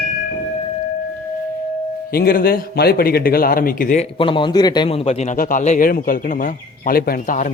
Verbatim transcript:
இங்கேருந்து மலைப்படிக்கட்டுகள் ஆரம்பிக்குது. இப்போ நம்ம வந்துக்கிற டைம் வந்து பார்த்தீங்கன்னாக்கா காலையில் ஏழு முக்காலுக்கு நம்ம மலைப்பயணத்தை ஆரம்பி